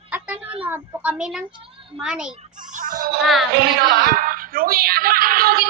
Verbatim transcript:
at nanonood po kami ng Manix. Ah,